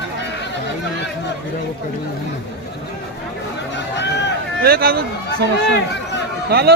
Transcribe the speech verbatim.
एक आदमी समस्या